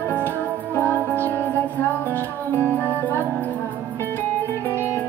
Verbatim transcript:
忘记在操场的门口。